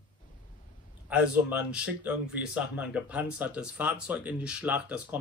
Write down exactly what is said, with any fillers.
Also man schickt irgendwie, ich sag mal, ein gepanzertes Fahrzeug in die Schlacht, das kommt